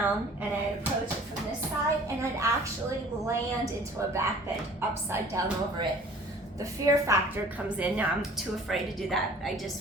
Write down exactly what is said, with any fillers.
down, and I'd approach it from this side, and I'd actually land into a back bend upside down over it. The fear factor comes in. Now I'm too afraid to do that. I just